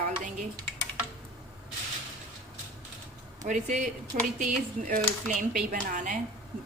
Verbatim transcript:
डाल देंगे और इसे थोड़ी तेज़ फ्लेम पे ही बनाना है,